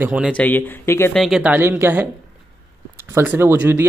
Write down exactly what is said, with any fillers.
होने चाहिए। ये कहते हैं कि तालीम क्या है, फ़लसफ़े वजूदिया